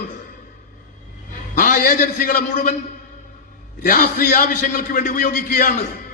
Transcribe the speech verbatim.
ആ ഏജൻസികളെ മുഴുവൻ രാഷ്ട്രീയ ആവശ്യങ്ങൾക്ക് വേണ്ടി ഉപയോഗിക്കുകയാണ്.